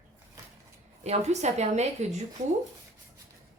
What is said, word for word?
Et en plus, ça permet que du coup,